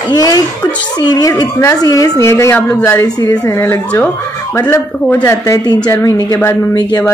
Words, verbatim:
ये कुछ सीरियस, इतना सीरियस नहीं है, कहीं आप लोग ज्यादा सीरियस लेने लग जाओ। मतलब हो जाता है तीन चार महीने के बाद मम्मी की आवाज